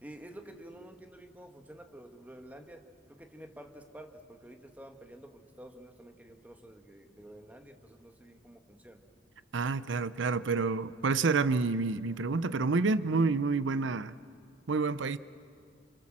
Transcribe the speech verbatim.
Y es lo que digo, no, no entiendo bien cómo funciona, pero Groenlandia creo que tiene partes, partes, porque ahorita estaban peleando porque Estados Unidos también quería un trozo de, de Groenlandia, entonces no sé bien cómo funciona. Ah, claro, claro, pero por eso era mi, mi, mi pregunta, pero muy bien, muy, muy buena, muy buen país.